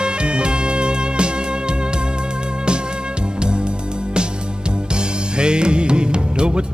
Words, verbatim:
Hey, know what